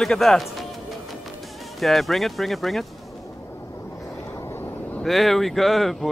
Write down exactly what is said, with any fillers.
Look at that. Okay, bring it, bring it, bring it. There we go, boy.